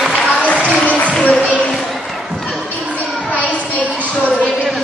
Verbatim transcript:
other students who have been putting things in place, making sure that everything